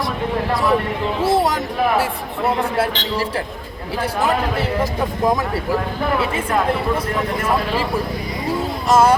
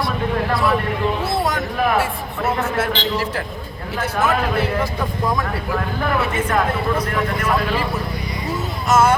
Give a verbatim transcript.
So who wants this forest land to be lifted? It is not in the interest of common people. It is in the interest of some people who are